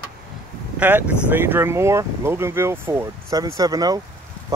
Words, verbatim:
Pat, this is Adrian Moore, Loganville Ford, seven seven zero